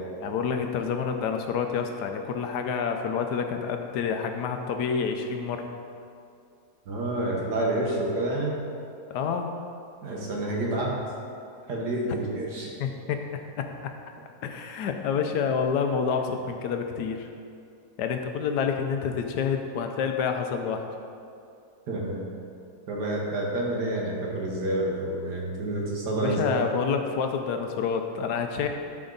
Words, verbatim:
انا بقول لك انت في زمن الديناصورات يا اسطى، يعني كل حاجه في الوقت ده كانت قد حجمها الطبيعي عشرين مره. اه يطلع لي قرش وكده يعني. اه. بس انا هجيب عبد خليه ينتج القرش. يا باشا والله الموضوع ابسط من كده بكتير. يعني انت كل اللي عليك ان انت تتشاهد وهتلاقي الباقي حصل لوحده. طب انت هتعمل ايه يعني؟ تاكل ازاي ولا يعني تنزل يا تصطاد باشا اسماك؟ بقول لك في وقت الديناصورات انا هتشاهد.